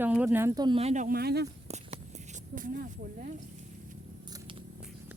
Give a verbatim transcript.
ต้องรดน้ำต้นไม้ดอกไม้นะช่วงหน้าฝนแล้ว